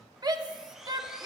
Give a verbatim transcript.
(no speech)